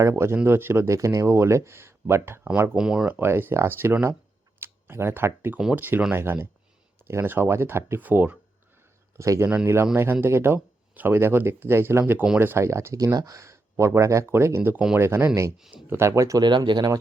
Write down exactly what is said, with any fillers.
পছন্দ হচ্ছিলো দেখে নেব বলে, বাট আমার কোমর এসে আসছিল না। এখানে থার্টি কোমর ছিল না, এখানে এখানে সব আছে থার্টি ফোর, তো সেই জন্য নিলাম না এখান থেকে। এটাও সবই দেখো দেখতে চাইছিলাম যে কোমরের সাইজ আছে কি না পরপর এক এক করে, কিন্তু কোমর এখানে নেই। তো তারপরে চলে এলাম যেখানে আমার